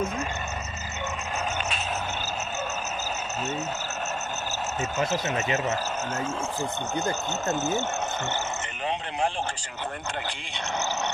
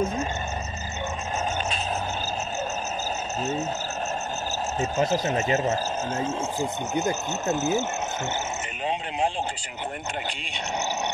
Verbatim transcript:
Sí. Y pasas en la hierba. La, ¿Se sintió de aquí también? Sí. El hombre malo que se encuentra aquí